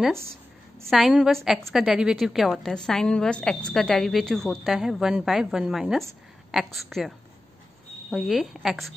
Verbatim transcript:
Sine inverse x का derivative क्या होता है? साइन इनवर्स एक्स का डेरिवेटिव होता है one by one minus x square, और ये एक्स